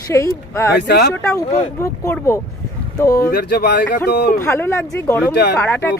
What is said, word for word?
সেই দৃশ্যটা উপভোগ করব। তো इधर जब आएगा तो ভালো লাগছে, গরম কাড়াটা